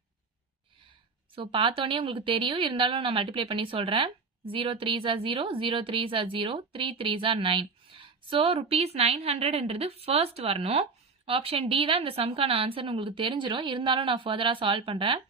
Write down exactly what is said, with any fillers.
So பார்த்தோன்னே உங்களுக்கு தெரியும், இருந்தாலும் நான் மல்டிப்ளை பண்ணி சொல்கிறேன். Zero threes are zero, zero threes are zero, three threes are nine. So rupees nine ஹண்ட்ரட்ன்றது first வரணும். ஆப்ஷன் டி தான் இந்த சம்கான ஆன்சர்னு உங்களுக்கு தெரிஞ்சிடும், இருந்தாலும் நான் ஃபர்தராக சால்வ் பண்ணுறேன்.